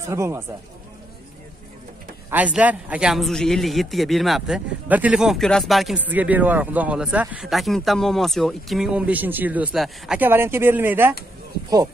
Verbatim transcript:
Sir bo'lmasa. Azizlar, akamiz уже ellik yetti ga bermabdi. Bir telefon qilib ko'rasiz, balkim sizga berib yuborar, xudo xolasa. Dokumentdan muammosi yo'q. ikki ming o'n beshinchi yil do'stlar. Aka variantga berilmaydi. Xo'p.